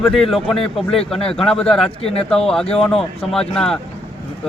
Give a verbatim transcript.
બધી લોકોની પબ્લિક અને ઘણા બધા રાજકીય નેતાઓ આગેવાનો સમાજના